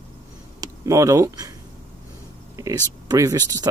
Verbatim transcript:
model is previous to